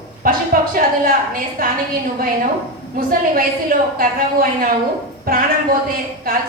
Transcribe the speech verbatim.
పశుపక్షాదుల నేస్తానికి నువ్వైనవు, ముసలి వయసులో కర్రవు అయినావు, ప్రాణం పోతే కాల్చి